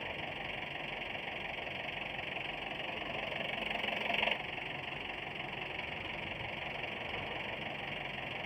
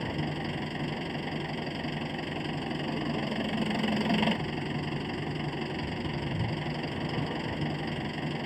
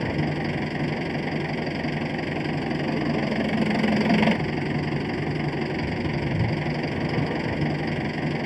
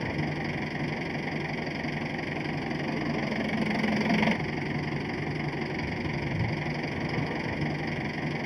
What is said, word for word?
(no speech)